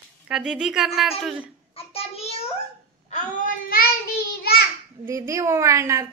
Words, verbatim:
का दीदी करणार तुझ? दीदी ओवाळणार.